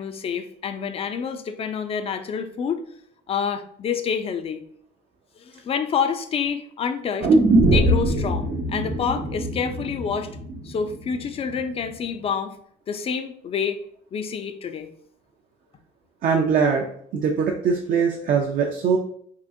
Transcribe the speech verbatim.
safe, and when animals depend on their natural food, uh, they stay healthy. When forests stay untouched, they grow strong, and the park is carefully watched so future children can see Banff the same way we see it today. I'm glad they protect this place as well. So